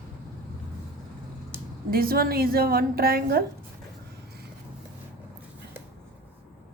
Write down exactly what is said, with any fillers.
This one is a one triangle.